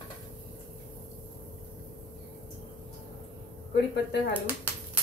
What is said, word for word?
कढीपत्ता घालू.